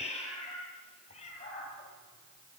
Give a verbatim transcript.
(no speech)